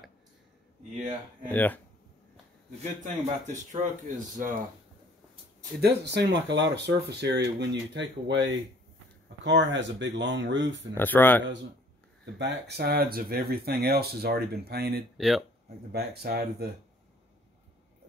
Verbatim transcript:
Yeah. And yeah. The good thing about this truck is uh, it doesn't seem like a lot of surface area when you take away. A car has a big long roof, and that's right. Doesn't. The back sides of everything else has already been painted. Yep. Like the back side of the